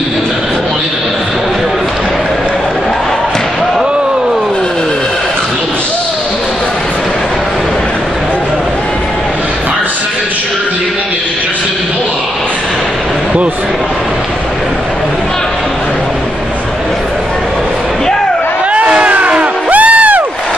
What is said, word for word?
Close.